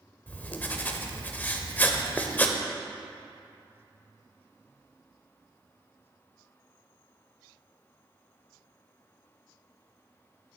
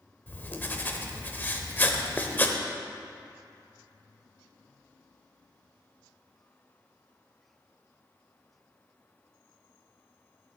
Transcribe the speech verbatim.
(no speech)